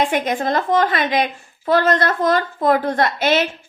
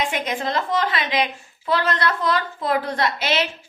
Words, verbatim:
ऐसे कैसे, मतलब फोर हंड्रेड, फोर वन जा फोर, फोर टू जा एट,